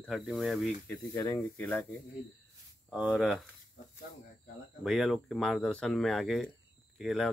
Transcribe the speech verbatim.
thirty में अभी खेती करेंगे केला के, और भैया लोग के मार्गदर्शन में आगे केला